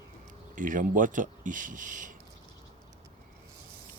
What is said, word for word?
et j'emboîte ici.